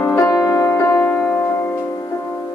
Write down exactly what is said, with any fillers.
(no speech)